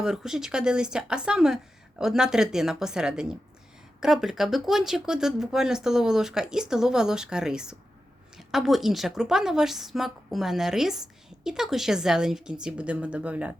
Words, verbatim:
верхушечка де листя, а саме одна третина посередині. Крапелька бекончику, тут буквально столова ложка, і столова ложка рису. Або інша крупа на ваш смак, у мене рис, і також ще зелень в кінці будемо додавати.